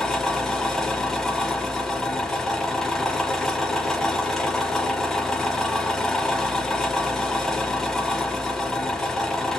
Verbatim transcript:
(no speech)